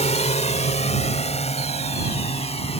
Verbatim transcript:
(no speech)